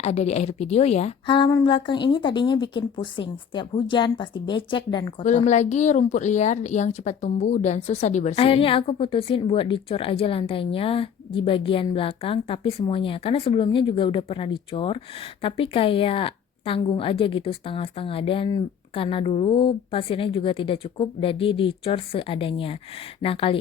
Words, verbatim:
ada di akhir video ya. Halaman belakang ini tadinya bikin pusing, setiap hujan pasti becek dan kotor. Belum lagi rumput liar yang cepat tumbuh dan susah dibersihin. Akhirnya aku putusin buat dicor aja lantainya di bagian belakang, tapi semuanya. Karena sebelumnya juga udah pernah dicor, tapi kayak tanggung aja gitu setengah-setengah, dan karena dulu pasirnya juga tidak cukup jadi dicor seadanya. Nah kali